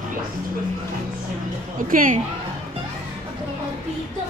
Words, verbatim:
Okay.